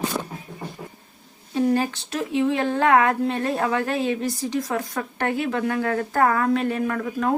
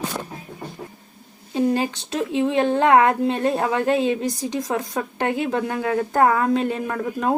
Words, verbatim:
Next ಇವು ಎಲ್ಲ ಆದಮೇಲೆ ಅವಾಗ ಎ ಬಿ ಸಿ ಡಿ ಪರ್ಫೆಕ್ಟಾಗಿ ಬಂದಂಗೆ ಆಗುತ್ತೆ. ಆಮೇಲೆ ಏನು ಮಾಡ್ಬೇಕು ನಾವು